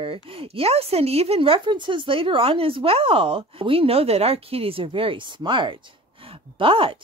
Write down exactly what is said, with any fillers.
Yes, and even references later on as well. We know that our kitties are very smart, but